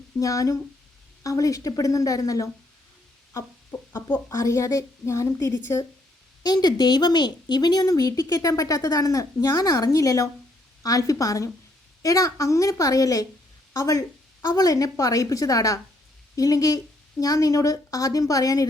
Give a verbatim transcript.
ഞാനും അവളെ ഇഷ്ടപ്പെടുന്നുണ്ടായിരുന്നല്ലോ. അപ്പോൾ അപ്പോൾ അറിയാതെ ഞാനും തിരിച്ച്. എൻ്റെ ദൈവമേ, ഇവനെയൊന്നും വീട്ടിൽ കയറ്റാൻ പറ്റാത്തതാണെന്ന് ഞാൻ അറിഞ്ഞില്ലല്ലോ, ആൽഫി പറഞ്ഞു. എടാ അങ്ങനെ പറയല്ലേ, അവൾ അവൾ എന്നെ പറയിപ്പിച്ചതാടാ. ഇല്ലെങ്കിൽ ഞാൻ നിന്നോട് ആദ്യം പറയാനിരുന്നു.